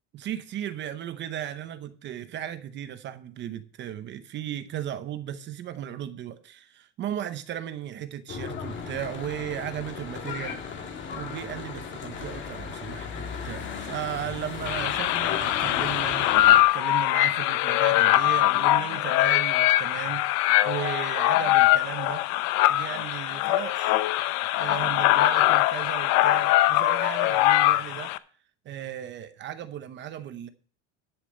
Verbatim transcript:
في كتير بيعملوا كده يعني. انا كنت في حاجات كتير يا صاحبي بت... بت... في كذا عروض، بس سيبك من العروض دلوقتي. المهم واحد اشترى مني حته تيشيرت وبتاع وعجبته الماتيريال، وجي قال لي بس خمسة لو سمحت وبتاع. فلما شافني اتكلمنا اتكلمنا معاه في بعض البيع، وقال لي تمام ومش تمام وعجب الكلام ده. جه قال لي خلاص انا هنرجع لك وكذا وبتاع. بصراحه يعني العميل يعني ده آه، عجبه لما عجبه